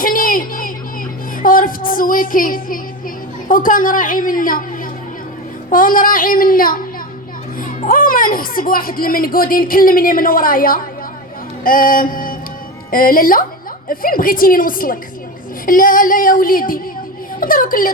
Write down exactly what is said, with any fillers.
ورفت سويكي وكان راعي منا ونراعي منا وما نحسب واحد المنقودين كلمني من ورايا. أه أه لالا فين بغيتيني نوصلك؟ لا لا يا وليدي دروك